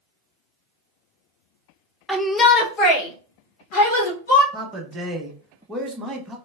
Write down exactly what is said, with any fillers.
I'm not afraid. I was born. Papa Dave, where's my papa?